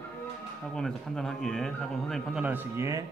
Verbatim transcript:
학원에서 판단하기에, 학원 선생님 판단하시기에